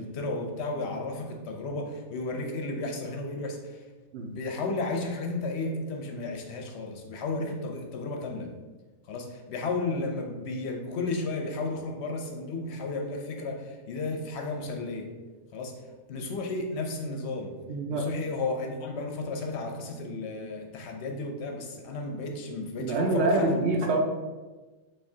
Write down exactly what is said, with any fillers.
انجلترا وبتاع، ويعرفك التجربه ويوريك ايه اللي بيحصل هنا وايه اللي بيحصل. مم. بيحاول يعيشك حاجات انت ايه انت مش ما عشتهاش خالص، بيحاول يوريك التج- التجربه كامله. خلاص، بيحاول لما بي... كل شويه بيحاول يخرج بره الصندوق، بيحاول يعمل لك فكره جديده في حاجه مسليه. خلاص. نصوحي نفس النظام. بالظبط. نصوحي هو اي نعم بقاله فتره ثابت على قصه ال- التحديات دي وبتاع، بس انا ما بقتش ما بقتش مع عارف انه افكر. لاعب نجيب طبعا.